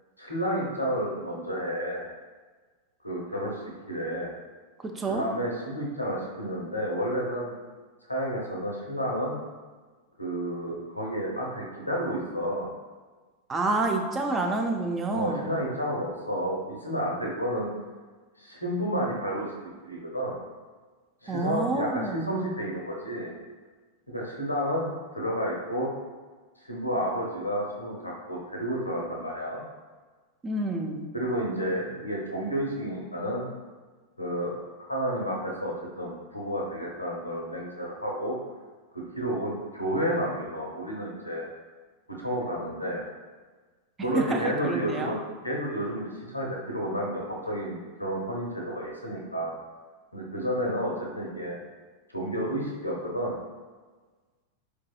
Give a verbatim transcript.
신랑이 짝을 먼저 해. 그 결혼시키래. 그 그쵸? 다음에 십일장을 시키는데, 원래는 서양에서는 신랑은 그, 거기에 앞에 기다리고 있어. 아, 입장을 안 어, 하는군요. 신랑 입장은 없어. 있으면 안 돼. 그거는 신부만이 밟을 수 있는 길이거든. 신성, 약간 어, 신성시대 있는 거지. 그러니까 신랑은 들어가 있고, 신부 아버지가 손을 잡고 데리고 들어간단 말이야. 음, 그리고 이제 이게 종교의식이니까는 그 하나님 앞에서 어쨌든 부부가 되겠다는 걸 맹세를 하고 그 기록은 교회에 남기고 우리는 이제 구청을 갔는데 물론 걔네도 요즘 그렇네요. 걔네도 요즘 시청에다 기록을 남겨 법적인 결혼 혼인 제도가 있으니까 근데 그 전에는 어쨌든 이게 종교 의식이었거든.